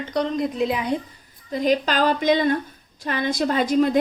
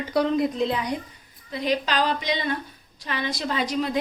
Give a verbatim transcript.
Cut करून घेतलेले आहेत। तर हे पाव आपल्याला ना छान असे भाजीमध्ये